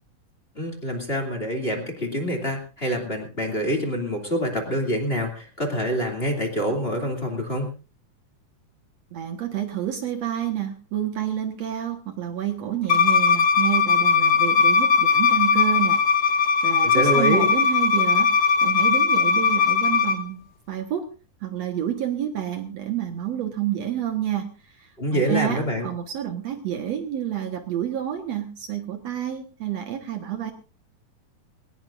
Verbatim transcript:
Ừm, làm sao mà để giảm các triệu chứng này ta? Hay là bạn bạn gợi ý cho mình một số bài tập đơn giản nào có thể làm ngay tại chỗ ngồi ở văn phòng được không? Bạn có thể thử xoay vai nè, vươn tay lên cao hoặc là quay cổ nhẹ nhàng nè, ngay tại bàn làm việc để giúp giảm căng cơ nè. Và Mình cứ sẽ lưu sau ý. một đến hai giờ, bạn hãy đứng dậy đi lại quanh vòng vài phút hoặc là duỗi chân dưới bàn để mà máu lưu thông dễ hơn nha. Cũng Ngoài dễ làm đó ra, bạn. còn một số động tác dễ như là gập duỗi gối nè, xoay cổ tay hay là ép hai bả vai